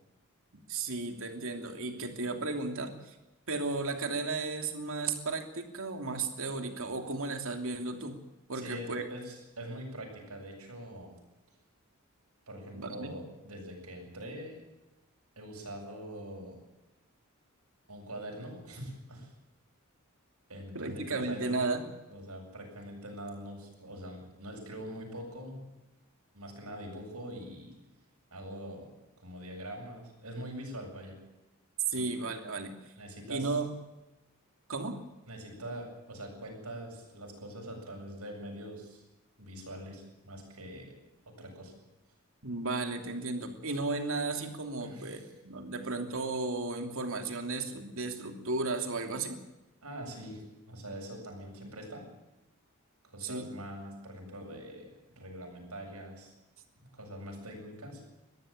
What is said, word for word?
Sí, te entiendo. Y que te iba a preguntar, ¿pero la carrera es más práctica o más teórica? ¿O cómo la estás viendo tú? Sí, Porque es, pues, es, es muy práctica. De hecho, por vale. ejemplo, desde que entré he usado un cuaderno en cualquier cosa que Prácticamente hago. nada. O sea, prácticamente nada, no, o sea, no escribo muy poco, más que nada dibujo y hago como diagramas. Es muy visual, vaya. Sí, vale, vale. Y Necesitas, no, ¿cómo? necesita, o sea, cuentas las cosas a través de medios visuales más que otra cosa. Vale, te entiendo. Y no ven nada así como, pues, ¿no? De pronto información de, estru- de estructuras o algo así. Ah, sí, o sea, eso también siempre está. Cosas Sí. más, por ejemplo, de reglamentarias, cosas más técnicas.